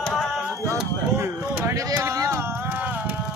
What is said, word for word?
गाड़ी देख ली तू।